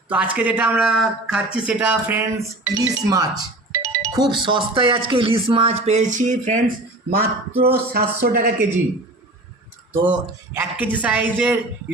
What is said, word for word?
তো আজকে যেটা আমরা খাচ্ছি সেটা ফ্রেন্ডস ইলিশ মাছ। খুব সস্তায় আজকে ইলিশ মাছ পেয়েছি ফ্রেন্ডস, মাত্র সাতশো টাকা কেজি। তো এক কেজি সাইজের